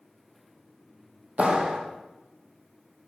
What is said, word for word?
(no speech)